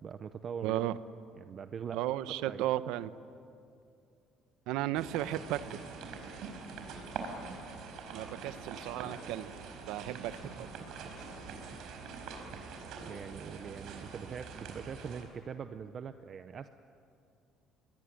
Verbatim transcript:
بقى متطور اه جدا، يعني بقى بيغلق اه اكتر الشات حاجه. اه فعلا. انا عن نفسي بحب اكتب، ما بكسل صراحه انا اتكلم، بحب اكتب أكتر. يعني يعني انت بتبقى شايف بتبقى شايف ان الكتابه بالنسبه لك يعني اسهل